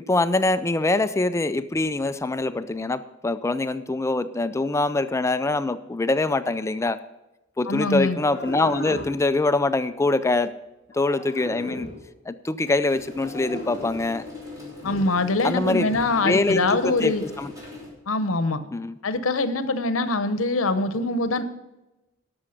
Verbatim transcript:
இப்போ அந்த நே நீங்க வேலை செய்றது எப்படி நீங்க வந்து சமநிலைப்படுத்துவீங்க? ஏன்னா, இப்ப குழந்தைங்க வந்து தூங்க அ தூங்காம இருக்கிற நேரங்கள்ல நம்மள விடவே மாட்டாங்க இல்லைங்களா? இப்போ துணி ஆமாங்க. துவைக்கணும் அப்டின்னா வந்து துணி துவைக்கவே விட மாட்டாங்க. கூட க தோள்ல தூக்கி ஐ மீன் தூக்கி கையில வச்சுக்கணும்னு சொல்லி எதிர்பார்ப்பாங்க. ஆமா. அதெல்லாம் அந்த என்ன மாரி பண்ணுவேன்னா, அதுக்கு வேலை, ஏதாவது தூக்கத்த ஒரு எப்படி சம ஆமாமா. ம். அதுக்காக என்ன பண்ணுவேன்னா, நான் வந்து அவங்க தூங்கும்போது தான்